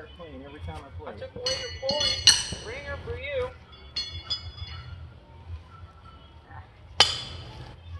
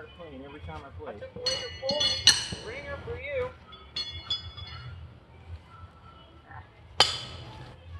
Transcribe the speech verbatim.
Clean every time I play. I took away your ball. Ringer for you.